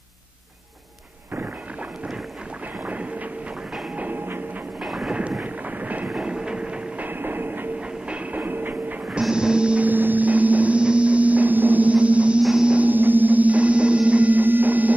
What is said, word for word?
(no speech)